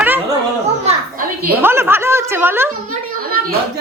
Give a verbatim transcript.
বলো ভালো হচ্ছে বলো।